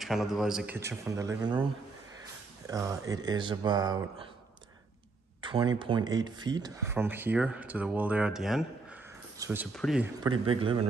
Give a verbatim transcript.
Kind of divides the kitchen from the living room. Uh, it is about twenty point eight feet from here to the wall there at the end. So it's a pretty, pretty big living room.